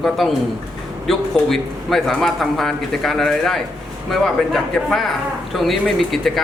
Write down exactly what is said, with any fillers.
ก็ต้องยุคโควิดไม่สามารถทำงานกิจการอะไรได้ไม่ว่าเป็นจากเก็บผ้าช่วงนี้ไม่มีกิจการ